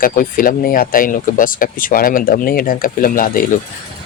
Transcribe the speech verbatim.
का कोई फिल्म नहीं आता इन लोग के बस का, पिछवाड़े में दम नहीं है ढंग का फिल्म ला दे लोग।